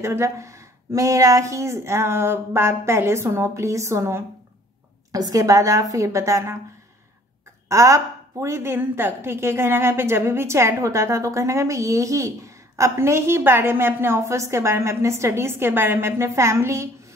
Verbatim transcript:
तो मतलब मेरा ही बात पहले सुनो, प्लीज़ सुनो, उसके बाद आप फिर बताना। आप पूरी दिन तक, ठीक है, कहीं ना कहीं पे जब भी चैट होता था तो कहीं ना कहीं पे ये ही अपने ही बारे में, अपने ऑफिस के बारे में, अपने स्टडीज़ के बारे में, अपने फैमिली